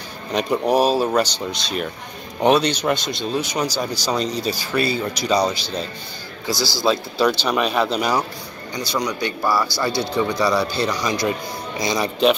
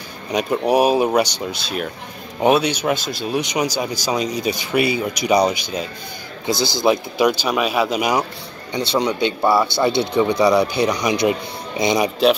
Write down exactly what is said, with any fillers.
and I put all the wrestlers here. All of these wrestlers, the loose ones, I've been selling either three or two dollars today, because this is like the third time I had them out, and it's from a big box. I did good with that. I paid a hundred, and I've definitely